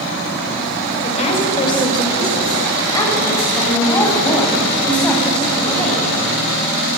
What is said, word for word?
ancestors of Jesus, afterwards, and no more war, and such as